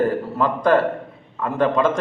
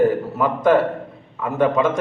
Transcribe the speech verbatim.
மற்ற அந்த படத்தை